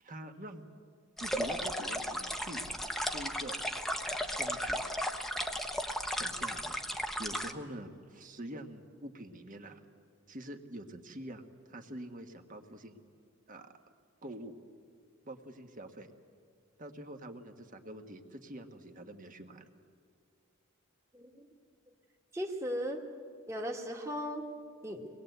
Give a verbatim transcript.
他让自己要走的去是一个工具，想象有时候呢，十样物品里面啊，其实有整七样，它是因为想报复性啊、呃、购物、报复性消费，到最后他问了这三个问题，这七样东西他都没有去买了。其实有的时候你